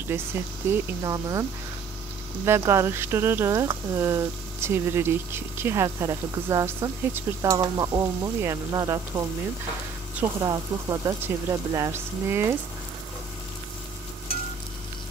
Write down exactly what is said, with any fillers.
resepti, inanın. Və qarışdırırıq, çeviririk ki, hər tərəfi qızarsın. Heç bir dağılma olmur, yəni narahat olmayın. Çox rahatlıqla da çevirə bilərsiniz.